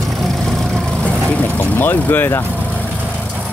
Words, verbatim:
Chiếc này còn mới ghê ta.